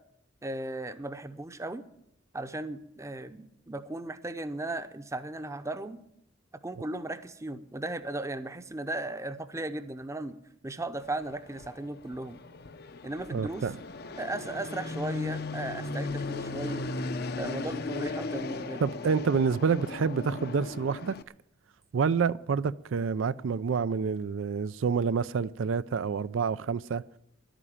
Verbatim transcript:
آه، ما بحبوش قوي، علشان آه، بكون محتاج ان انا الساعتين اللي هحضرهم اكون كلهم مركز فيهم، وده هيبقى ده يعني بحس ان ده ارهاق ليا جدا، ان انا مش هقدر فعلا اركز الساعتين دول كلهم. انما في اه ف... الدروس آه، أس- اسرح شويه، آه، استعيد تفكيري شويه. آه، الموضوع بيكون مريح اكتر بالنسبه لي. طب انت بالنسبة لك بتحب تاخد درس لوحدك، ولا برضك معاك مجموعة من الزملاء مثلا ثلاثة او اربعة او خمسة